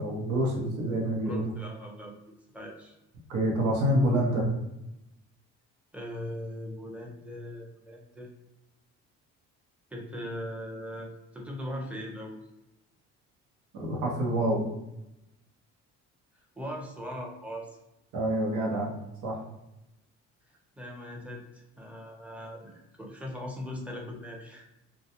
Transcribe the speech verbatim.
او بروسلز زي ما بيقولوا. بروكسل، اه لا بروكسل عايش. اوكي، طب عاصمة بولندا؟ آه بولندا بولندا كانت آه، كانت بتبدأ بحرف ايه الأول؟ حرف الواو. وارسو، اه وارسو. ايوه جدع، صح. لا ما تعبت آه، شوية العواصم دول استهلكوا دماغي.